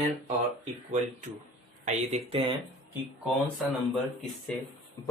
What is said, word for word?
और equal to. आइए देखते हैं कि कौन सा नंबर किससे